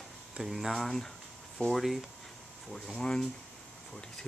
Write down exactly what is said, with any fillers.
thirty-nine, forty, forty-one, forty-two.